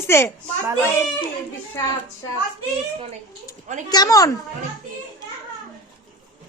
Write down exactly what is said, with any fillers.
কেমন?